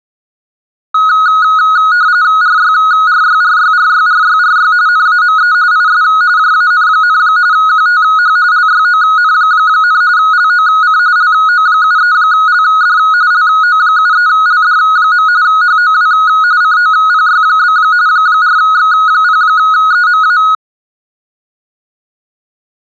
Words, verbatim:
(no speech)